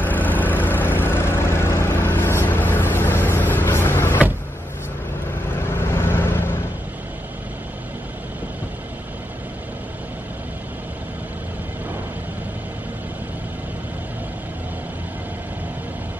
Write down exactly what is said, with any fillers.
(no speech)